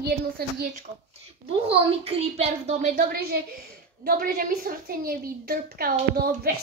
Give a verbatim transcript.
jedno serdiečko. Buchol mi creeper v dome, dobre, že, dobre, že mi srdce nevydrpkalo do vesmíru.